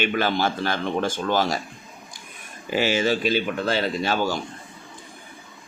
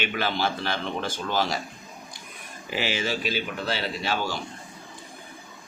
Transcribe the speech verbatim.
பைபிளாக மாற்றினார்னு கூட சொல்லுவாங்க. ஏதோ கேள்விப்பட்டதாக எனக்கு ஞாபகம்.